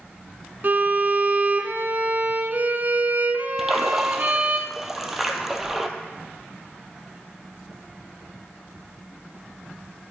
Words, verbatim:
(no speech)